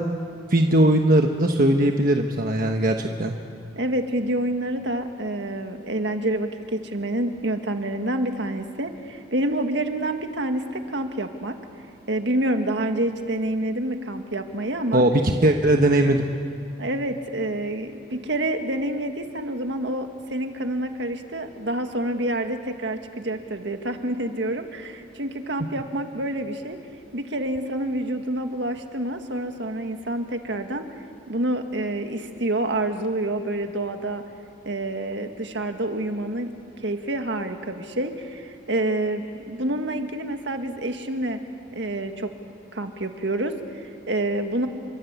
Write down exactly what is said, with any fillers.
video oyunlarını da söyleyebilirim sana yani gerçekten. Evet, video oyunları da e, eğlenceli vakit geçirmenin yöntemlerinden bir tanesi. Benim hobilerimden bir tanesi de kamp yapmak. E, bilmiyorum daha önce hiç deneyimledin mi kamp yapmayı ama O bir kere deneyimledim. evet, e, bir kere deneyimlediysen o zaman o senin kanına karıştı. Daha sonra bir yerde tekrar çıkacaktır diye tahmin ediyorum. Çünkü kamp yapmak böyle bir şey. Bir kere insanın vücuduna bulaştı mı sonra sonra insan tekrardan bunu e, istiyor, arzuluyor. Böyle doğada, e, dışarıda uyumanın keyfi harika bir şey. E, bununla ilgili mesela biz eşimle e, çok kamp yapıyoruz. E, bunu